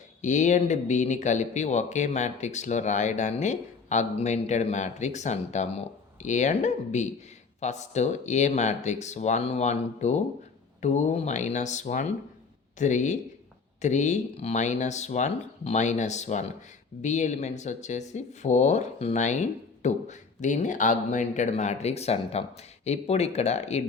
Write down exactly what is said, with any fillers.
ఏ and బిని కలిపి ఒకే మ్యాట్రిక్స్లో రాయడాన్ని augmented matrix అంటాము. ఏ and B. First A matrix one one two, two minus one, three, three minus one minus one. B elements వచ్చేసి four, nine, two. దీన్ని augmented matrix అంటాం. ఇప్పుడు ఇక్కడ ఈ